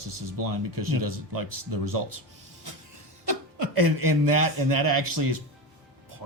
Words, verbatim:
is blind because she yes. doesn't like the results. and and that and that actually is